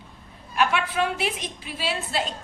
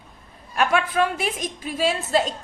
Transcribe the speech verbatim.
Apart from this, it prevents the